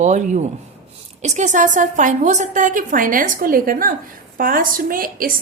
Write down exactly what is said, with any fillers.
For you. इसके साथ साथ फाइन हो सकता है कि फाइनेंस को लेकर ना पास्ट में इस